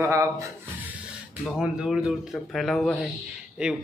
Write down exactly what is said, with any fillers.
आप बहुत दूर दूर तक फैला हुआ है।